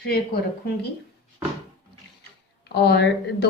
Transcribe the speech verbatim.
tray को रखूँगी और दो